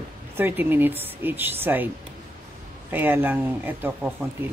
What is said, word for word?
thirty minutes each side. Kaya lang ito ko konti